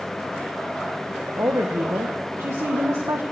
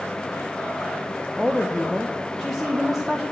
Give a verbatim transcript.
Older people, she seemed in a special